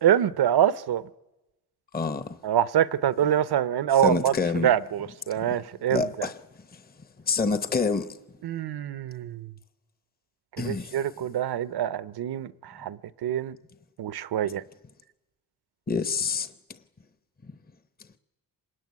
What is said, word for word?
امتى اصلا؟ اه. انا بحسك كنت هتقول لي مثلا من اول سنة ماتش كام؟ لعبه، بس ماشي لا، امتى. سنة كام؟ مم. كريس جيريكو ده هيبقى قديم حبتين وشوية. يس.